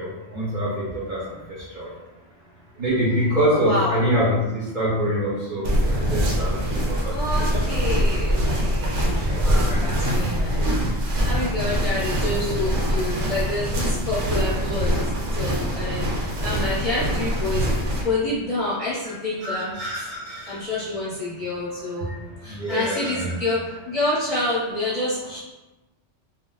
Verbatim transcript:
I want to have a daughter as my first child. Maybe because of I didn't Wow. have a sister growing up, so I just have a daughter as my first child. Okay. Wow, that's really nice. I think your dad is just so cute. Like there's this popular flow on TikTok and I'm like, she has three boys. But deep down, I used to think that I'm sure she wants a girl too. And I see this Yeah. girl, girl child, they're just